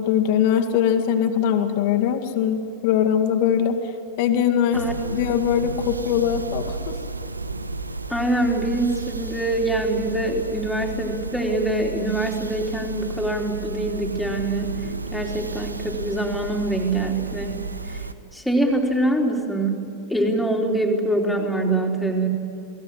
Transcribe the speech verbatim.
duydu. Üniversite öğrencisine ne kadar mutlu, görüyor musun? Programda böyle Ege Üniversitesi diyor, böyle kopuyorlar falan. Aynen, biz şimdi yani biz de üniversite bitti de yine de üniversitedeyken bu kadar mutlu değildik yani. Gerçekten kötü bir zamana mı denk geldik ne? Şeyi hatırlar mısın? Elin Oğlu diye bir program vardı A T V'de.